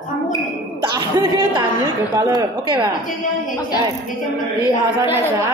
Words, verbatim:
打那个打你的狗巴了 ，OK 吧？OK， 一二三，开始啊！